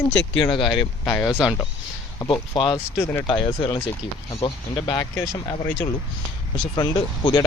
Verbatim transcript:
Check ചെയ്യുന്ന കാര്യം ടയേഴ്സാണ് കേട്ടോ. അപ്പോൾ ഫാസ്റ്റ് ഇതിൻ്റെ ടയേഴ്സ് എല്ലാം ചെക്ക് ചെയ്യും. അപ്പോൾ എൻ്റെ ബാക്ക് ഏകദേശം ആവറേജ് ഉള്ളൂ, പക്ഷേ ഫ്രണ്ട് പുതിയ